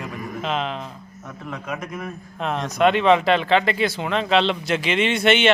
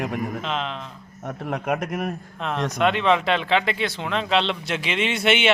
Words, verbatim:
ਹਾਂ ਅੱਟ ਲਾ ਕੱਢ ਕੇ ਨਾ ਹਾਂ ਸਾਰੀ ਵਾਲ ਟੈਲ ਕੱਢ ਕੇ ਸੋਹਣਾ ਗੱਲ ਜੱਗੇ ਦੀ ਵੀ ਸਹੀ ਆ।